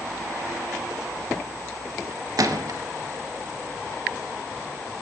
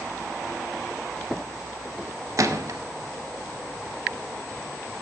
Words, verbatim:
(no speech)